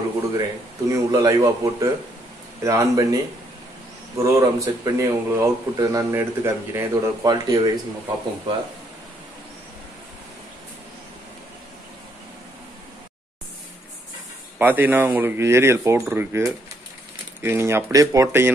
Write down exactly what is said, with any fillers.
கொடுக்குறேன். துணி உள்ள லைவா போட்டு இதை ஆன் பண்ணி ப்ரோக்ராம் செட் பண்ணி உங்களுக்கு அவுட்புட் நான் எடுத்து காமிக்கிறேன். இதோட குவாலிட்டியை வைஸ் நம்ம பார்ப்போம். இப்போ பார்த்தீங்கன்னா உங்களுக்கு ஏரியல் பவுடர் இருக்கு. இது நீங்க அப்படியே போட்டீங்கன்னா